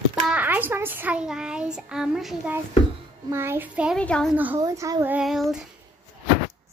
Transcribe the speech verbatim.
But I just want to tell you guys, I'm going to show you guys my favourite doll in the whole entire world.